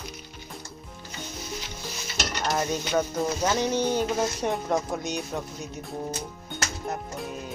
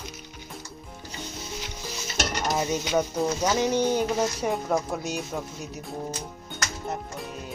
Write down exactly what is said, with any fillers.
আর এগুলো তো জানেনই, এগুলো হচ্ছে ব্রকলি ব্রকলি দিব, তারপরে